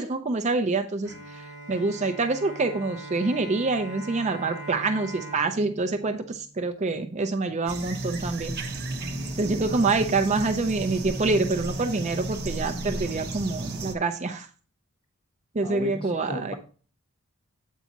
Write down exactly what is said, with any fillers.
tengo como esa habilidad, entonces me gusta. Y tal vez porque como estudié ingeniería y me enseñan a armar planos y espacios y todo ese cuento, pues creo que eso me ayuda un montón también. Entonces yo creo que me voy a dedicar más a eso en mi, en mi tiempo libre, pero no por dinero, porque ya perdería como la gracia. Ya Ah, sería bueno, como, sí, como ay,